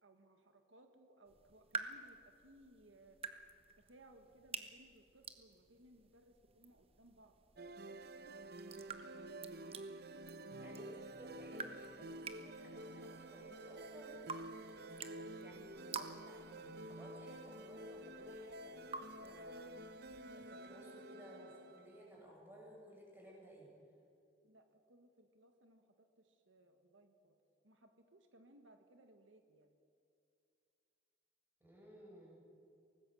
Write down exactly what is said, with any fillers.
او مع حركاته، او هو كمان بيبقى فيه آه، تفاعل كده ما بين الطفل وما بين المدرس وهما قدام بعض. يعني بالنسبة للعيال يعني خلاص شايفة ان هو في كده مسؤولية كان اخبار كل الكلام ده ايه؟ لا، كله في الكلاس، انا ما حضرتش آه، اونلاين خالص، وما حبيتوش كمان بعد كده لولادي يعني. امم